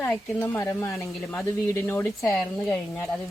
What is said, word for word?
കായ്ക്കുന്ന മരമാണെങ്കിലും അത് വീടിനോട് ചേർന്ന് കഴിഞ്ഞാൽ അത്